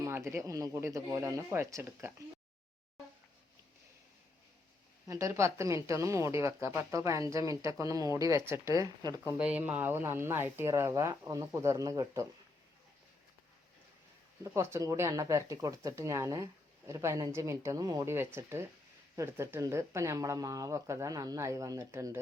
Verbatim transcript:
മാതിരി ഒന്നും കൂടി ഇതുപോലെ ഒന്ന് കുഴച്ചെടുക്കുക. എന്നിട്ടൊരു പത്ത് മിനിറ്റ് ഒന്ന് മൂടി വെക്കുക. പത്തോ പതിനഞ്ചോ മിനിറ്റൊക്കെ ഒന്ന് മൂടി വെച്ചിട്ട് എടുക്കുമ്പോൾ ഈ മാവ് നന്നായിട്ട് ഈ റവ ഒന്ന് കുതിർന്ന് കിട്ടും. ഇത് കുറച്ചും കൂടി എണ്ണ പുരട്ടി കൊടുത്തിട്ട് ഞാൻ ഒരു പതിനഞ്ച് മിനിറ്റ് ഒന്ന് മൂടി വെച്ചിട്ട് എടുത്തിട്ടുണ്ട്. ഇപ്പം നമ്മളെ മാവൊക്കെ ഇതാ നന്നായി വന്നിട്ടുണ്ട്.